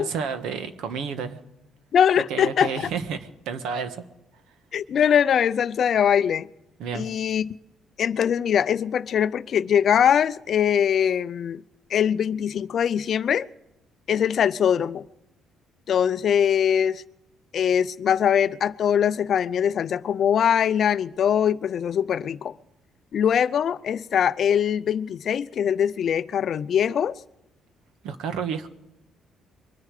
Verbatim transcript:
Esa de comida. No, no, Ok, ok. Pensaba eso. no, no, no, es salsa de baile. Bien. Y entonces, mira, es súper chévere porque llegas eh, el veinticinco de diciembre, es el salsódromo. Entonces, es, vas a ver a todas las academias de salsa cómo bailan y todo, y pues eso es súper rico. Luego está el veintiséis, que es el desfile de carros viejos. Los carros viejos.